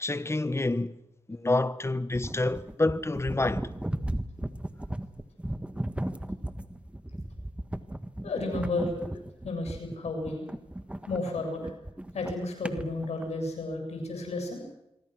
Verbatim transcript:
checking in not to disturb but to remind. Uh, remember, you know, shape how we move forward. I think story don't always uh, teach us lesson.